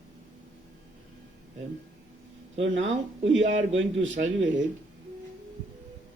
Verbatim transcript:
So now we are going to salivate